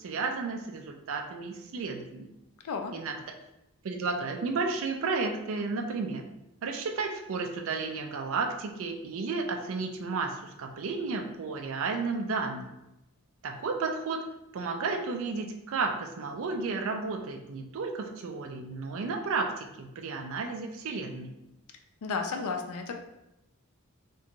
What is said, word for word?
связанные с результатами исследований. Так. Иногда предлагают небольшие проекты, например, рассчитать скорость удаления галактики или оценить массу скопления по реальным данным. Такой подход помогает увидеть, как космология работает не только в теории, но и на практике при анализе Вселенной. Да, согласна. Это